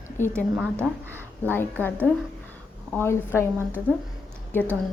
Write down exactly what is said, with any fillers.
ಈತಿನ ಮಾತು ಲೈಕ್ ಅದು oil fry ಮಾಡ್ತದೆ ಗೆತ್ತೊಂದು